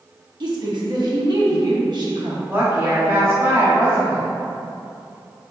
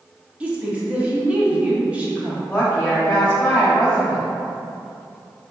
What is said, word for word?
"He speaks as if he knew you," she cried. "Lucky I passed by. I wasn't."